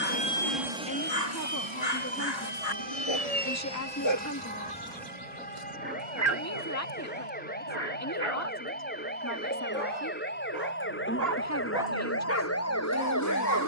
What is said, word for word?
And Missus Pebble asked me to come to her. And she asked me to come to her. I can't play cards, and you ought to. Margaret said, Matthew. Heaven with the angels.